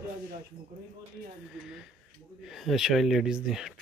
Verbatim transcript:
अच्छा लेडीज़ दी